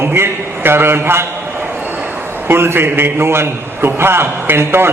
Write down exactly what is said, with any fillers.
สมพิษเจริญพักคุณสิรินวลสุภาพเป็นต้น